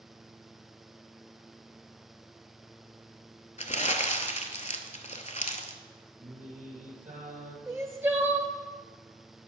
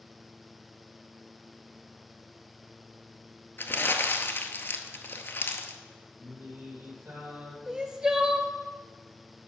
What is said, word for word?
Please don't.